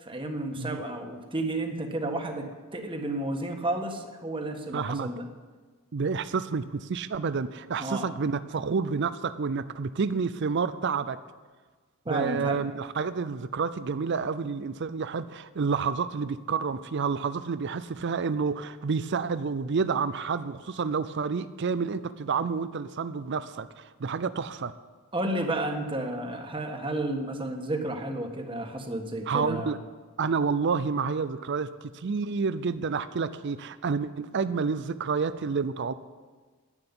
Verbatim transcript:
في ايام المسابقه وتيجي انت كده واحده تقلب الموازين خالص، هو نفس اللي حصل ده. احمد، ده احساس ما يتنسيش ابدا، احساسك اه بانك فخور بنفسك وانك بتجني ثمار تعبك. فعلا ده من فعلا. الحاجات الذكريات الجميله قوي للانسان يحب اللحظات اللي بيتكرم فيها، اللحظات اللي بيحس فيها انه بيساعد وبيدعم حد، وخصوصا لو فريق كامل انت بتدعمه وانت اللي سانده بنفسك. دي حاجه تحفه. قول لي بقى انت، ه- هل مثلا ذكرى حلوه كده حصلت زي هقول، كده؟ انا والله معايا ذكريات كتير جدا احكي لك. ايه، انا من اجمل الذكريات اللي متعلقه